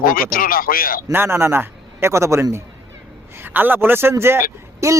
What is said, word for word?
পবিত্র না হইয়া। না না না না, এ কথা বলেননি। আল্লাহ বলেছেন যে